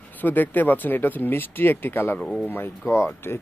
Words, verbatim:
So দেখতে পাচ্ছেন এটা হচ্ছে মিষ্টি একটি কালার। ও মাই গড।